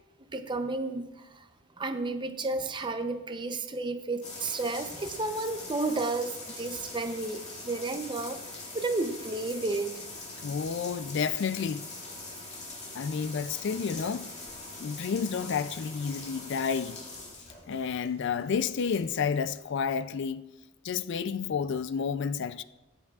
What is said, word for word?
becoming and maybe just having a peace sleep with stress. If someone told us this when we were younger, we didn't believe it. Oh, definitely. I mean, but still, you know, dreams don't actually easily die, and uh, they stay inside us quietly, just waiting for those moments actually.